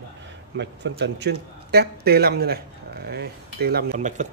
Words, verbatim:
Mạch phân tần chuyên tép T năm như này. Đấy, T năm còn mạch phân